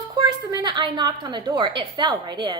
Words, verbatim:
Of course, the minute I knocked on the door, it fell right in.